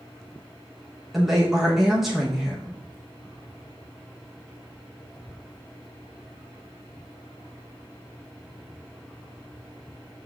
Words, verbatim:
And they are answering him.